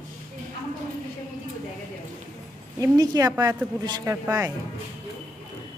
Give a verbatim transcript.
এমনি কি আপা এত পুরস্কার পায়?